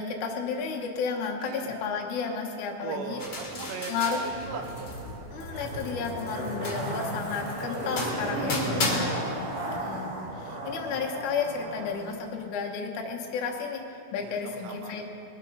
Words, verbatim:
Kita sendiri gitu yang ngangkat ya, siapa lagi ya Mas ya, apalagi pengaruh hmm, itu dia pengaruh budaya luar sangat kental sekarang ini. Hmm, ini menarik sekali ya cerita dari Mas, aku juga jadi terinspirasi nih, baik dari segi